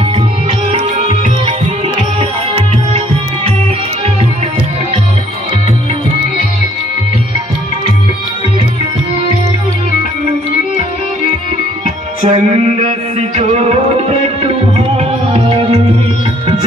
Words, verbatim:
चंद्र सी ज्योत तुम्हारी